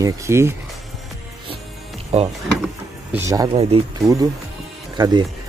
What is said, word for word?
Aqui, ó, já guardei tudo. Cadê?